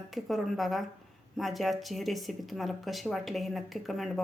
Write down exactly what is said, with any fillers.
नक्की करून बघा. माझी आजची ही रेसिपी तुम्हाला कशी वाटली हे नक्की कमेंट बॉक्स